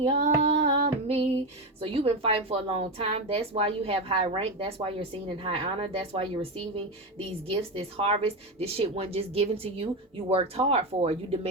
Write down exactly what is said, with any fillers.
Yummy. So you've been fighting for a long time. That's why you have high rank. That's why you're seen in high honor. That's why you're receiving these gifts, this harvest. This shit wasn't just given to you. You worked hard for it. You demanded